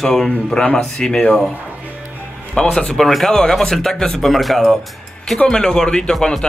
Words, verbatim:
Un programa así medio... Vamos al supermercado, hagamos el tag del supermercado. ¿Qué comen los gorditos cuando están